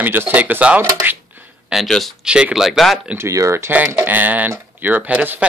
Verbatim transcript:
Let me just take this out and just shake it like that into your tank, and your pet is fed.